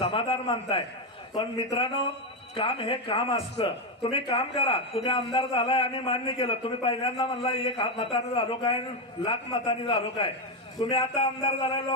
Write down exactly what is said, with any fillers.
समाधान मानताय, पण मित्रांनो काम हे काम असतं. तुम्ही काम करा. तुम्ही आमदार झालाय आम्ही मान्य केलं. तुम्ही पहिल्यांदा म्हणला एक मताने झालो काय, लाख मताने झालो काय. तुम्ही आता आमदार झालाय.